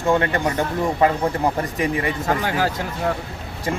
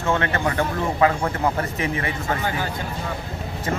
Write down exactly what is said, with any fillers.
కావాలంటే మరి డబ్బులు పడకపోతే మా పరిస్థితి ఏంది, రైతుల పరిస్థితి చిన్న